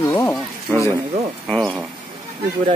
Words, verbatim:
हो भनेको यो कुरा